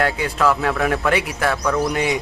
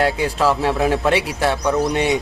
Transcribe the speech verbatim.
ਕਿ ਸਟਾਫ ਮੈਂਬਰਾਂ ਨੇ ਪਰੇ ਕੀਤਾ, ਪਰ ਉਹਨੇ